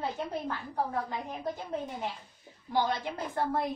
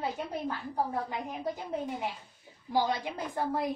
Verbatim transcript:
về chấm bi mảnh. Còn đợt này thì em có chấm bi này nè. Một là chấm bi sơ mi,